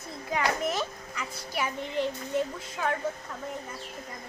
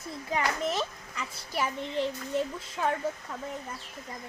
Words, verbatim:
গ্রামে আজকে আমি লেবুর শরবত খাবো এই গাছ থেকে।